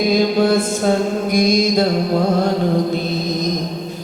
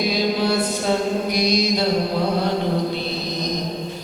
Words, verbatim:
സംഗീതമാണു നീ